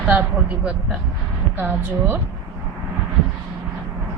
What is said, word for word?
তারপর দিব একটা গাজর,